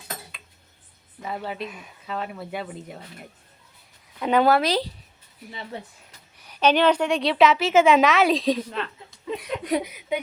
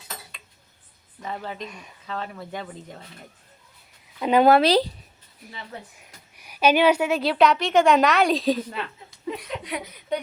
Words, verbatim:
દાળ બાટી ખાવાની મજા પડી જવાની આજ. અને મમ્મી ના બસ એનિવર્સરી ગિફ્ટ આપી કે ના લી ના